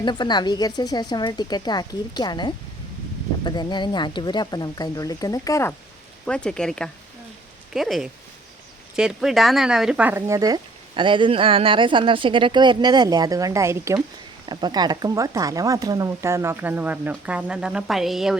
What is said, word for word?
ഇന്നിപ്പോൾ നവീകരിച്ച ശേഷം നമ്മൾ ടിക്കറ്റ് ആക്കിയിരിക്കുകയാണ്. അപ്പോൾ തന്നെയാണ് ഞാറ്റുപുരം. അപ്പോൾ നമുക്ക് അതിൻ്റെ ഉള്ളിലേക്ക് ഒന്ന് കയറാം. പോച്ച കയറിക്കാം, കയറി. ചെരുപ്പ് ഇടാന്നാണ് അവർ പറഞ്ഞത്. അതായത് നിറയെ സന്ദർശകരൊക്കെ വരുന്നതല്ലേ, അതുകൊണ്ടായിരിക്കും. അപ്പോൾ കടക്കുമ്പോൾ തല മാത്രം ഒന്ന് മുട്ടാതെ നോക്കണമെന്ന് പറഞ്ഞു. കാരണം എന്താ പറഞ്ഞാൽ പഴയ